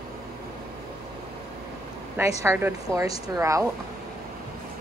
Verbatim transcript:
Nice hardwood floors throughout.